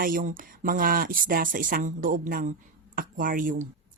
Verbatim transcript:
yung mga isda sa isang loob ng aquarium.